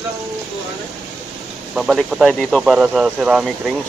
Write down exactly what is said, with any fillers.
Babalik po tayo dito para sa ceramic rings.